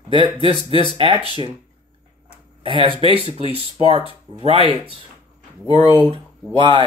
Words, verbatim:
that this this action has basically sparked riots worldwide.